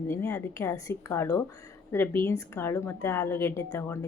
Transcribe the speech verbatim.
ಅದಕ್ಕೆ ಹಸಿ ಕಾಳು ಅಂದರೆ ಬೀನ್ಸ್ ಕಾಳು ಮತ್ತು ಆಲೂಗೆಡ್ಡೆ ತಗೊಂಡಿದ್ದೀನಿ.